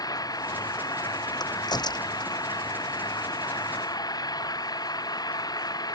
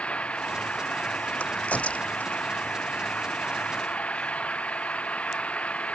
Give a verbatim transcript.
(no speech)